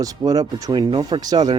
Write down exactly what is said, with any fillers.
split up between Norfolk Southern